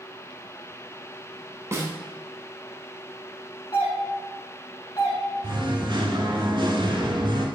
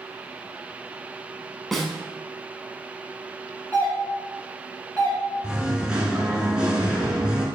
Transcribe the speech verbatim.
(no speech)